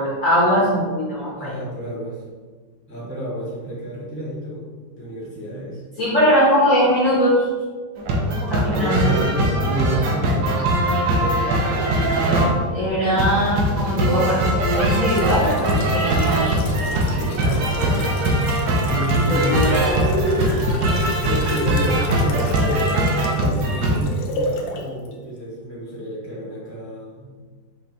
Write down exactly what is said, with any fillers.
Aguas muy no, bueno. Ah, pero Aguas. Ah, pero Aguas siempre queda retiradito de universidades. Sí, pero eran como diez minutos caminando. Era como tipo para individual. Dices, me gustaría quedarme acá